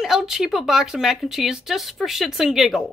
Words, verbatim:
El Cheapo box of mac and cheese just for shits and giggles.